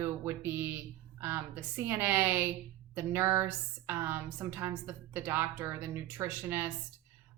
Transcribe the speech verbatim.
would be um, the C N A, the nurse, um, sometimes the, the doctor, the nutritionist,